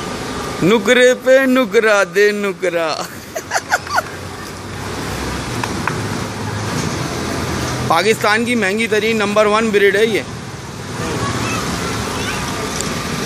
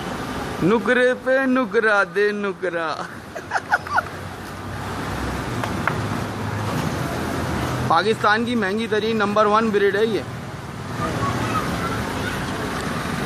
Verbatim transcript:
नुकरे पे नुकरा दे नुकरा। पाकिस्तान की महंगी तरीन नंबर वन ब्रीड है ये।